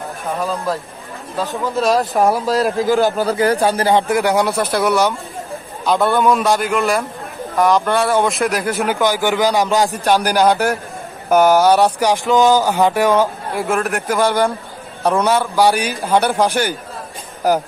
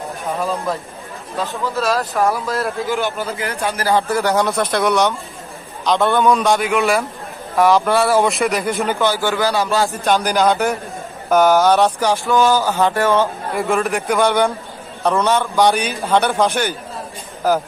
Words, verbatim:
শাহ আলম ভাই। দর্শক বন্ধুরা, শাহ আলম ভাইয়ের একটি গরু আপনাদেরকে চান্দিনা হাট থেকে দেখানোর চেষ্টা করলাম। আঠারো মন দাবি করলেন, আপনারা অবশ্যই দেখে শুনে ক্রয় করবেন। আমরা আছি চান্দিনা হাটে, আর আজকে আসলো হাটে এই গরুটি দেখতে পারবেন। আর ওনার বাড়ি হাটের পাশেই।